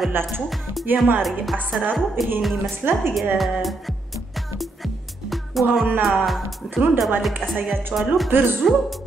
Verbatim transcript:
ላችሁ የማሪ አሰራሩ ይሄን ይመስላል የውሃውና እንትኑ እንደባልቅ ያሳያቸዋለሁ ብርዙ